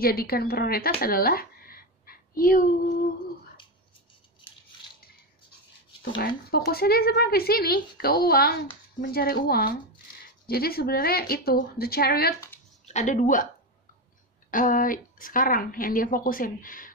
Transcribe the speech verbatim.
jadikan prioritas adalah you. Tuh kan, fokusnya dia sebenarnya ke sini, ke uang, mencari uang. Jadi sebenarnya itu the chariot ada dua uh, sekarang yang dia fokusin.